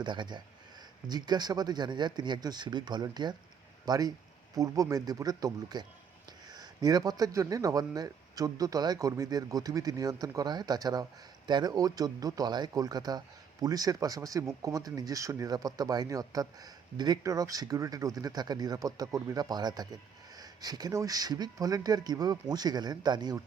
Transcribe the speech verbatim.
দেখা যায়। জিজ্ঞাসাবাদে জানা যায় তিনি একজন সিভিক ভলান্টিয়ার, বাড়ি পূর্ব মেদিনীপুরের তমলুকে। নিরাপত্তার জন্য নবান্নের চোদ্দো তলায় কর্মীদের গতিবিধি নিয়ন্ত্রণ করা হয়। তাছাড়াও তেরো ও চোদ্দো তলায় কলকাতা পুলিশের পাশাপাশি মুখ্যমন্ত্রীর নিজস্ব নিরাপত্তা বাহিনী অর্থাৎ ডিরেক্টর অফ সিকিউরিটির অধীনে থাকা নিরাপত্তা কর্মীরা পাহারা থাকেন। সেখানে ওই সিভিক ভলান্টিয়ার কীভাবে পৌঁছে গেলেন তা নিয়ে